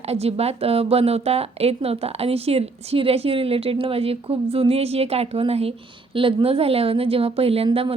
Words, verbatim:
अजिबात बनवता येत नव्हता आणि शिर शिऱ्याशी रिलेटेडनं माझी खूप जुनी अशी एक आठवण आहे. लग्न झाल्यावर जेव्हा पहिल्यांदा